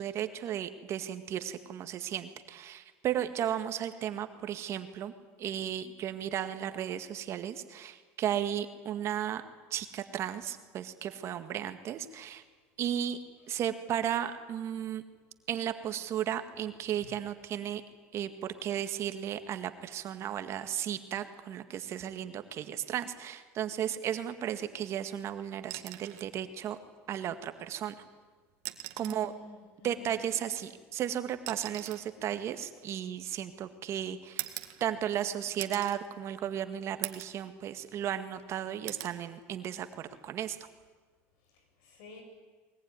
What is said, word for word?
derecho de, de sentirse como se sienten. Pero ya vamos al tema, por ejemplo, eh, yo he mirado en las redes sociales que hay una chica trans, pues que fue hombre antes, y se para mmm, en la postura en que ella no tiene eh, por qué decirle a la persona o a la cita con la que esté saliendo que ella es trans. Entonces eso me parece que ya es una vulneración del derecho a la otra persona. Como detalles así, se sobrepasan esos detalles y siento que tanto la sociedad como el gobierno y la religión pues lo han notado y están en, en desacuerdo con esto. Sí,